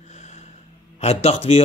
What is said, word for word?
Hij dacht weer